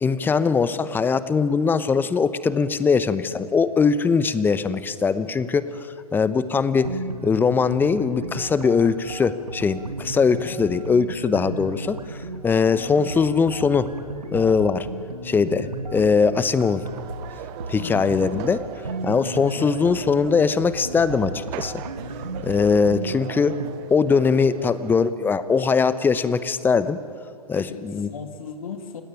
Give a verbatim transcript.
imkanım olsa hayatımın bundan sonrasında o kitabın içinde yaşamak isterdim. O öykünün içinde yaşamak isterdim. Çünkü e, bu tam bir roman değil, bir kısa bir öyküsü şeyin. Kısa öyküsü de değil, öyküsü daha doğrusu. E, sonsuzluğun sonu e, var şeyde, e, Asimov'un hikayelerinde. Yani o sonsuzluğun sonunda yaşamak isterdim açıkçası. E, çünkü o dönemi, ta, gör, yani o hayatı yaşamak isterdim. E,